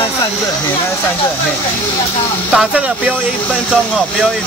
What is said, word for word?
散热，嘿，来散热，嘿，打这个不要一分钟哦，不要一。